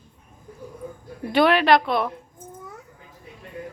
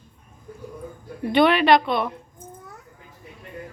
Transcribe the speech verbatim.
জোরে ডাকো।